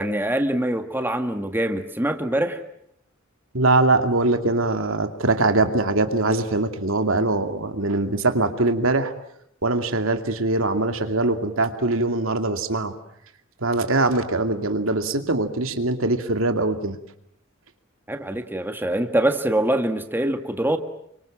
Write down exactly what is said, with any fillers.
يعني اقل ما يقال عنه انه جامد. سمعته امبارح؟ لا لا، بقول لك انا التراك عجبني عجبني وعايز افهمك ان هو بقاله من من ساعه ما عدتولي امبارح، وانا ما شغلتش غيره، عمال اشغله وكنت قاعد طول اليوم النهارده بسمعه. لا لا، ايه يا عم الكلام الجامد ده؟ بس انت ما قلتليش ان انت ليك في الراب قوي كده. عيب عليك يا باشا، انت بس اللي والله اللي مستقل القدرات.